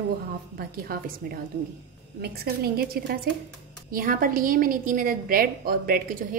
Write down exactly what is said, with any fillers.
वो हाफ बाकी हाफ इसमें डाल दूँगी। मिक्स कर लेंगे अच्छी तरह से। यहाँ पर लिए मैंने तीन अदद ब्रेड और ब्रेड के जो है